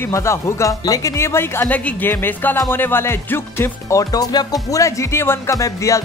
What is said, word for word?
मजा होगा। लेकिन ये भाई एक अलग ही गेम है, इसका नाम होने वाला है जुक थ्रिफ्ट ऑटो। इसमें आपको पूरा जी टी ए वन का मैप दिया